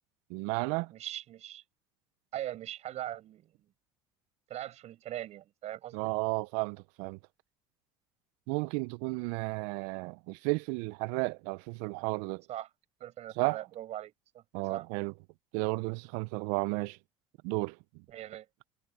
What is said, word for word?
المعنى. مش مش ايوه، مش حاجه م- تلعب في الكلام، يعني فاهم اه قصدي؟ اه فهمتك فهمتك. ممكن تكون آه، الفلفل الحراق لو شوف الحار ده. صح، فلفل الحراق، صح؟ برافو عليك، صح اه صح. حلو. كده برضه لسه خمسة أربعة، ماشي. دور. مية مية.